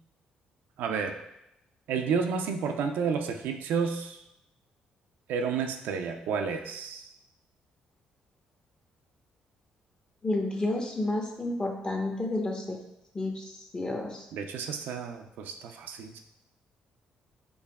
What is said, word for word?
A ver, el dios más importante de los egipcios era una estrella. ¿Cuál es? El dios más importante de los egipcios. De hecho, esa está, pues está fácil.